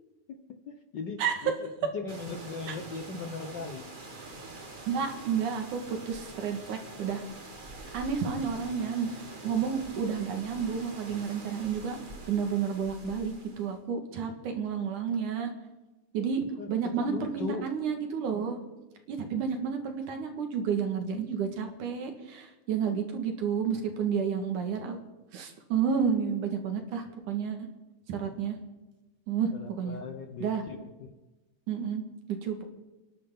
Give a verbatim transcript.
Jadi itu jangan anggap dia itu benar kali. Enggak, enggak, aku putus red flag udah. Aneh soalnya orangnya ngomong udah gak nyambung, apalagi ngerencanain juga bener-bener bolak-balik gitu. Aku capek ngulang-ngulangnya. Jadi banyak banget permintaannya gitu loh. Ya tapi banyak banget permintaannya, aku juga yang ngerjain juga capek. Ya gak gitu-gitu, meskipun dia yang bayar. Oh, banyak banget lah pokoknya syaratnya. Uh, pokoknya. Dah. Mm-mm, lucu.